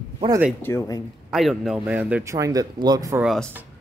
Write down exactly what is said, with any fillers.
What are they doing? I don't know, man. They're trying to look for us.